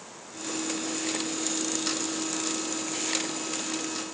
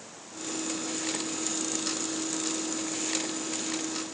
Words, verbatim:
(no speech)